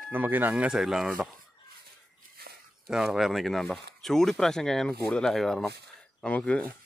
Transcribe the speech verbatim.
നമുക്കിനി അങ്ങേ സൈഡിലാണ് കേട്ടോ. അവിടെ വേറെ നിൽക്കുന്നുണ്ടോ. ചൂടിപ്രാവശ്യം കഴിയാൻ കൂടുതലായ കാരണം നമുക്ക്